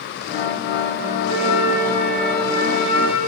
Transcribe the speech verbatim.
(no speech)